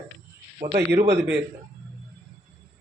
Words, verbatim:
மொத்தம் இருபது பேர்.